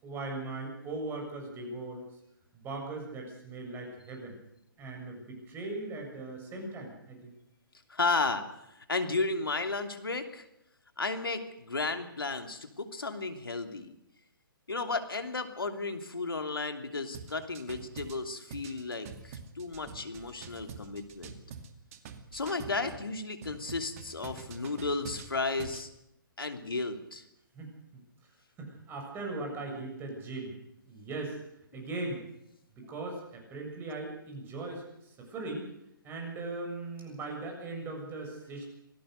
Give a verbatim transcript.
while my co-workers devotes burgers that smell like heaven and betrayal at the same time, I think. Ha! And during my lunch break, I make grand plans to cook something healthy. You know, but end up ordering food online because cutting vegetables feel like too much emotional commitment. So my diet usually consists of noodles, fries, and guilt. After work, I hit the gym. Yes, again, because apparently I enjoy suffering, and um, by the end of the shift,